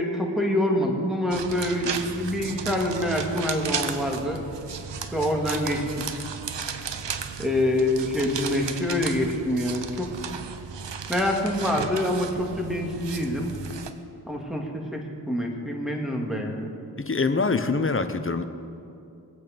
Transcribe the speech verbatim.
Kafayı yormadım ama böyle bir bilgisayarla hayatım her zaman vardı. Ve oradan geçtim. Ee, şey, Güneş'te öyle geçtim yani. Çok merakım vardı ama çok da bilinçli değildim. Ama sonuçta seçtik bu mesleği, memnunum ben yani. Peki Emre abi şunu merak ediyorum.